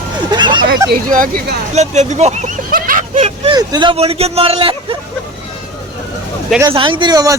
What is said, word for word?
तेजू तेजगो तुझा बोडकेत मारला त्याला सांग तरी बाबा